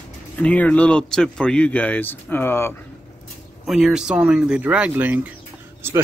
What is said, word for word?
And here a little tip for you guys. Uh, when you're installing the drag link,